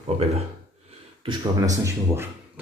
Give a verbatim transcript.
bax belə. Duş kabinəsinin kimi var.